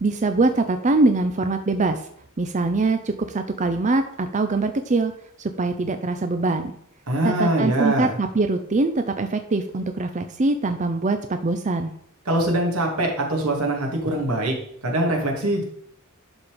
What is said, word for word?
Bisa buat catatan dengan format bebas, misalnya cukup satu kalimat atau gambar kecil, supaya tidak terasa beban. Ah, Catatan singkat ya. tapi rutin tetap efektif untuk refleksi tanpa membuat cepat bosan. Kalau sedang capek atau suasana hati kurang baik, kadang refleksi